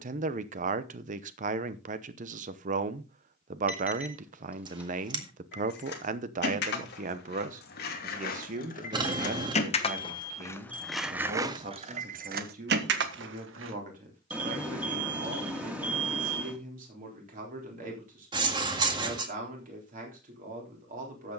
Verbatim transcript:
tender regard to the expiring prejudices of Rome, the barbarian declined the name, the purple, and the diadem of the emperors, and he assumed in the hereditary title of king the whole substance and plenitude of imperial prerogative. Being called a king, and seeing him somewhat recovered and able to speak, he knelt down and gave thanks to God with all the brothers